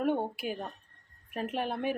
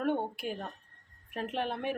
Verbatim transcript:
Okay தான். ஃப்ரண்ட்ல எல்லாமே